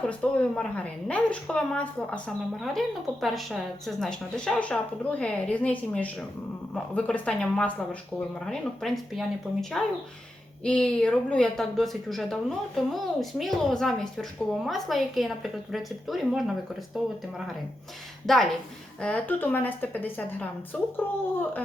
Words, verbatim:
Використовую маргарин. Не вершкове масло, а саме маргарин. Ну, по-перше, це значно дешевше, а по-друге, різниці між використанням масла вершкового і маргарину, в принципі, я не помічаю. І роблю я так досить уже давно, тому сміло замість вершкового масла, яке, наприклад, в рецептурі, можна використовувати маргарин. Далі, тут у мене сто п'ятдесят грам цукру,